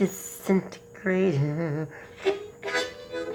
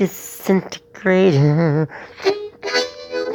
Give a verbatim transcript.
disintegrating.